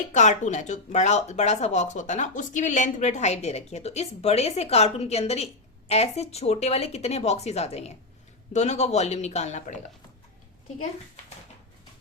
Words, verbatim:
एक कार्टून है जो बड़ा बड़ा सा बॉक्स होता है ना, उसकी भी लेंथ ब्रेड हाइट दे रखी है। तो इस बड़े से कार्टून के अंदर ऐसे छोटे वाले कितने बॉक्सेस आ जाएंगे, दोनों का वॉल्यूम निकालना पड़ेगा। ठीक है,